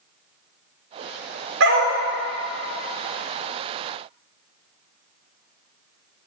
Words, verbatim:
(no speech)